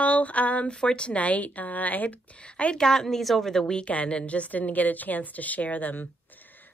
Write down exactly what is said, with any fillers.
Um, for tonight, uh, I had I had gotten these over the weekend and just didn't get a chance to share them